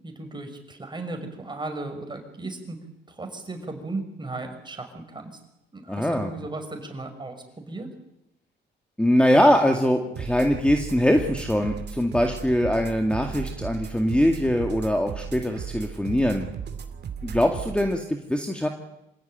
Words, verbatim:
wie du durch kleine Rituale oder Gesten trotzdem Verbundenheit schaffen kannst. Hast du Aha. sowas denn schon mal ausprobiert? Na ja, also kleine Gesten helfen schon, zum Beispiel eine Nachricht an die Familie oder auch späteres Telefonieren. Glaubst du denn, es gibt Wissenschaft